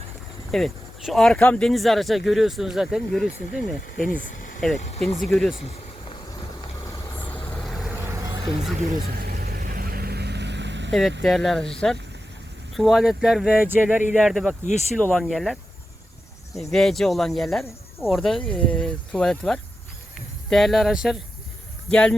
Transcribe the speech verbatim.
Evet. Şu arkam deniz araçları görüyorsunuz zaten. Görüyorsunuz değil mi? Deniz. Evet. Denizi görüyorsunuz. Denizi görüyorsunuz. Evet değerli arkadaşlar. Tuvaletler, V C'ler ileride bak yeşil olan yerler. V C olan yerler. Orada e, tuvalet var. Değerli arkadaşlar gelme